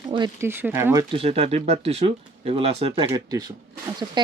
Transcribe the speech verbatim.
Wait tissue, হ্যাঁ wait tissue, এটা ডিব্বার tissue, এগুলো আছে প্যাকেট টিস্যু। আচ্ছা